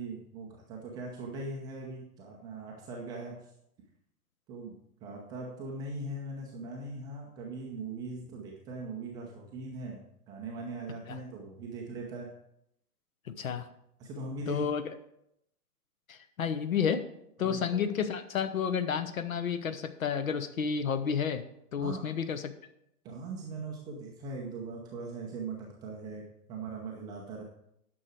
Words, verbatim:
वो गाता तो क्या छोटा ही है अभी, तो अपना आठ साल का है, तो गाता तो नहीं है, मैंने सुना नहीं। हाँ कभी मूवीज़ तो देखता है, मूवी का शौकीन है, गाने वाने आ जाते हैं तो वो भी देख लेता है। अच्छा, ऐसे तो हम भी तो देख। अगर हाँ ये भी है। तो हम्म, संगीत के साथ साथ वो अगर डांस करना भी कर सकता है, अगर उसकी हॉबी है तो वो उसमें हाँ भी कर सकता है। डांस मैंने उसको देखा है एक दो बार, थोड़ा सा ऐसे मटकता है, कमर अमर हिलाता है।